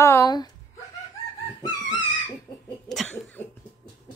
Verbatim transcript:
Oh.